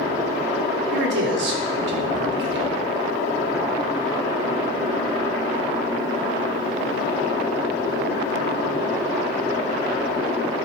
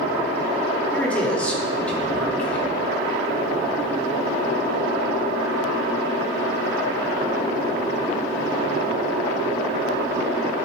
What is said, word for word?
Here it is.